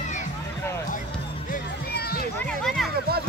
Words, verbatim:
Bine, bine, bine, bine,